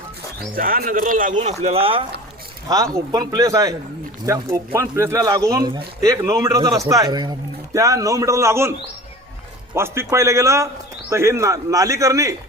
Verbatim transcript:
त्या नगरला लागून असलेला हा ओपन प्लेस आहे. त्या ओपन प्लेसला लागून एक नऊ मीटरचा रस्ता आहे. त्या नऊ मीटरला लागून वास्तविक पाहिलं गेलं तर हे ना नाली करणे